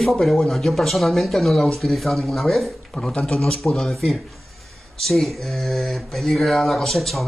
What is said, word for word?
Pero bueno, yo personalmente no la he utilizado ninguna vez, por lo tanto no os puedo decir si eh, peligra la cosecha o no.